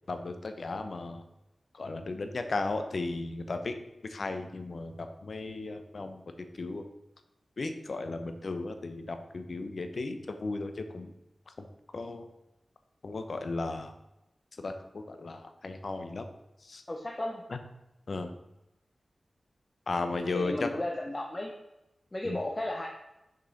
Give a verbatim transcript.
Gặp được tác giả mà gọi là được đánh giá cao á, thì người ta viết viết hay, nhưng mà gặp mấy mấy ông là kiểu, kiểu viết gọi là bình thường á, thì đọc kiểu kiểu giải trí cho vui thôi, chứ cũng không có không có gọi là sao ta, không có gọi là hay ho gì lắm. Sâu sắc lắm. Ừ. À mà Thì vừa mình chắc cũng lên vận động mấy mấy cái bộ khá là hay.